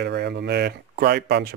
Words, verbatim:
around, and they're a great bunch of